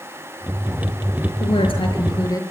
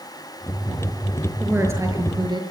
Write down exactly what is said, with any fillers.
The words have included